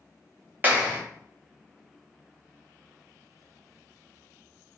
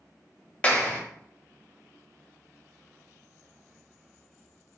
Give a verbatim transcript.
(no speech)